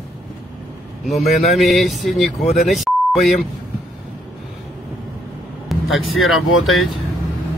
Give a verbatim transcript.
Но мы на месте, никуда не с***аем. Такси работает.